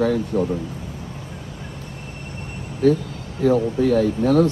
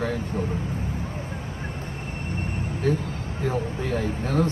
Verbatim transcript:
Grandchildren. If ill be a minister